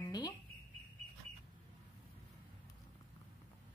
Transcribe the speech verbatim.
అండి.